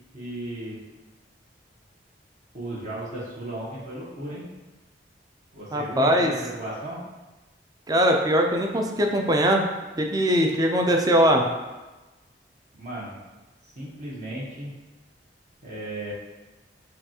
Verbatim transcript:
e o Jogos da Sula ontem foi loucura, hein? Você viu essa Rapaz, renovação? cara, pior que eu nem consegui acompanhar. O que que, que aconteceu lá? Mano, simplesmente